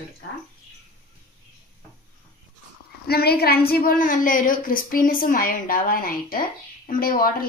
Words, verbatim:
നമ്മുടെ ക്രഞ്ചി ബോളിന് നല്ലൊരു ക്രിസ്പിനെസ്സും ആയി ഉണ്ടാവാനായിട്ട് നമ്മുടെ വാട്ടർ